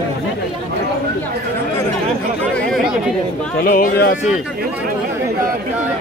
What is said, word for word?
चलो हो गया आसिफ।